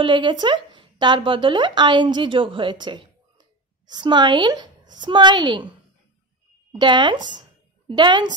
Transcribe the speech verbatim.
লেগেছে, তার বদলে আইএনজি যোগ হয়েছে। Smile smiling, dance dance